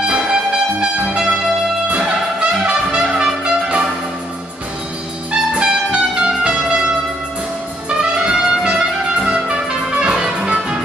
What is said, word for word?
(no speech)